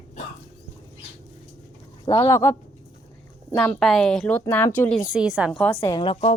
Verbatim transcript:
แล้วเราก็นำไปรดน้ำจุลินทรีย์สังเคราะห์แสงแล้วก็